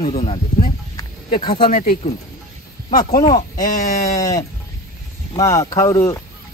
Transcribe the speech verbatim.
塗るなんですね。で、重ねていくんです。まあ、この、えー、まあ、カウル